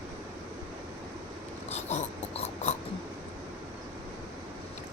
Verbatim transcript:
(no speech)